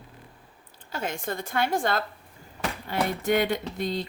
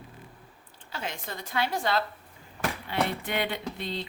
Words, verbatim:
Okay, so the time is up. I did the